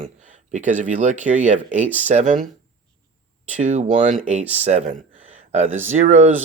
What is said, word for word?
because if you look here, you have eight seven two one eight seven. Uh, the zeros